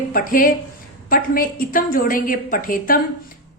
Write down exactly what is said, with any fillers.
पठे, पठ में इतम जोड़ेंगे पठेतम,